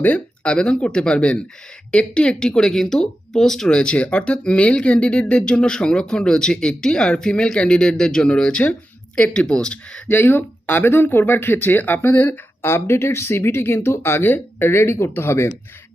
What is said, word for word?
আবেদন করতে পারবেন। একটি একটি করে কিন্তু পোস্ট রয়েছে, অর্থাৎ মেল ক্যান্ডিডেটদের জন্য সংরক্ষণ রয়েছে একটি, আর ফিমেল ক্যান্ডিডেটদের জন্য রয়েছে একটি পোস্ট। যাই হোক, আবেদন করবার ক্ষেত্রে আপনাদের আপডেটেড সিভিটি কিন্তু আগে রেডি করতে হবে।